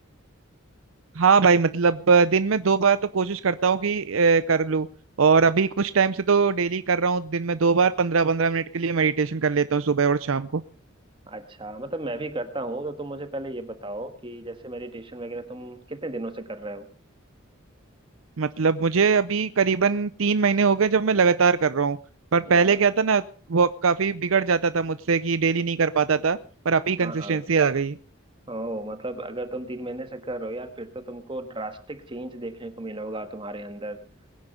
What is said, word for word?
हाँ भाई, मतलब अ, दिन में दो बार तो कोशिश करता हूँ कि अ, कर लूँ। और अभी कुछ टाइम से तो डेली कर रहा हूँ, दिन में दो बार पंद्रह पंद्रह मिनट के लिए मेडिटेशन कर लेता हूँ सुबह और शाम को। अच्छा, मतलब मैं भी करता हूँ। तो तुम मुझे पहले ये बताओ कि जैसे मेडिटेशन वगैरह तुम कितने दिनों से कर रहे हो? मतलब मुझे अभी करीबन तीन महीने हो गए जब मैं लगातार कर रहा हूँ। पर पहले क्या था ना, वो काफी बिगड़ जाता था मुझसे कि डेली नहीं कर पाता था। पर अभी हाँ हाँ। कंसिस्टेंसी आ गई। ओ, मतलब अगर तुम तीन महीने से कर रहे हो यार, फिर तो तुमको ड्रास्टिक चेंज देखने को मिला होगा तुम्हारे अंदर।